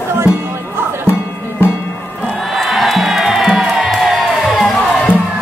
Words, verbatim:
(no speech)